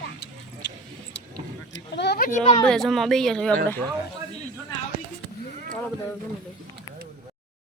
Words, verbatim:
બધા જમવા બેસી જશે આપણે.